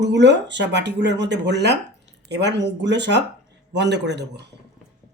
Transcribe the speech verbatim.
গুলো সব বাটিগুলোর মধ্যে ভরলাম। এবার মুখগুলো সব বন্ধ করে দেবো।